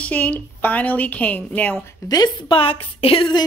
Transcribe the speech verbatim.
Shane finally came. Now, this box isn't